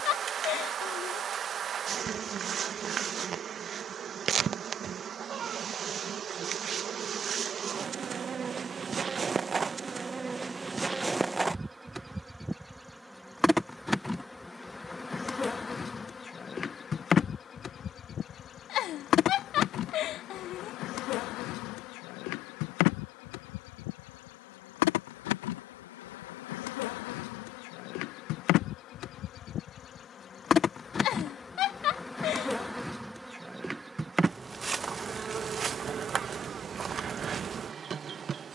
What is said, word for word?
(no speech)